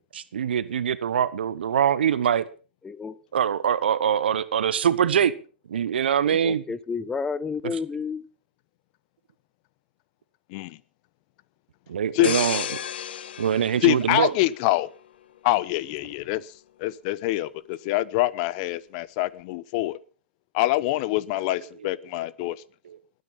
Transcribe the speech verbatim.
You get you get the wrong the, the wrong Edomite or or, or, or, or, the, or the Super Jake. You, you know what I mean? Catch me riding dirty. Mm. They, they gonna go ahead and hit see, you with the I book. Get caught. Oh yeah, yeah, yeah. That's that's that's hell because see, I dropped my hazmat so I can move forward. All I wanted was my license back and my endorsement.